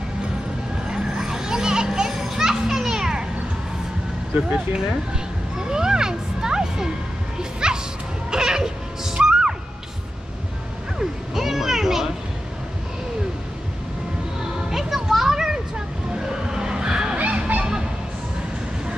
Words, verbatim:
Is there fish in there? Yeah, and stars and fish and sharks. Mm, oh and my mermaid. Gosh. It's a water truck.